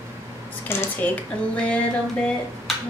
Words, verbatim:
Just gonna take a little bit